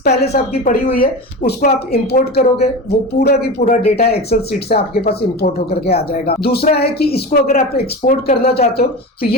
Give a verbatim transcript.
पहले से आपकी पड़ी हुई है, उसको आप इंपोर्ट करोगे, वो पूरा की पूरा डेटा एक्सेल शीट से आपके पास इंपोर्ट होकर के आ जाएगा। दूसरा है कि इसको अगर आप एक्सपोर्ट करना चाहते हो तो ये